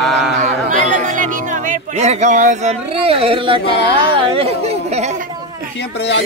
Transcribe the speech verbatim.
Ah, malo no la vino a ver por eso. Mira cómo sonríe la cara. Siempre